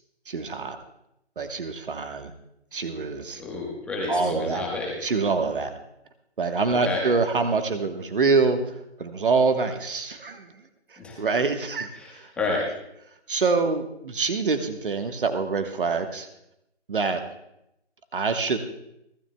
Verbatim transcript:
She was hot. Like she was fine. She was Ooh, pretty all of smoking hot that. She babe. was all of that. Like I'm not Okay. sure how much of it was real, but it was all nice, right? All right. Right. So she did some things that were red flags that I should